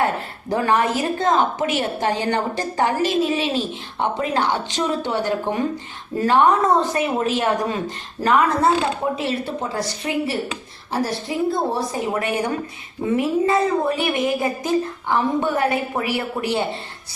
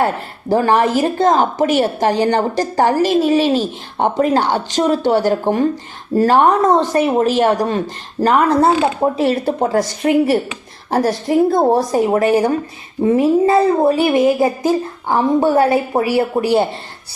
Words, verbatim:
இதோ நான் இருக்க அப்படி என்னை விட்டு தள்ளி நில்லி நீ அப்படின்னு அச்சுறுத்துவதற்கும் நானோசை ஒழியாதும், நானும் தான் அந்த போட்டு இழுத்து போடுற ஸ்ட்ரிங்கு, அந்த ஸ்ட்ரிங்கு ஓசை உடையதும் மின்னல் ஒளி வேகத்தில் அம்புகளை பொழியக்கூடிய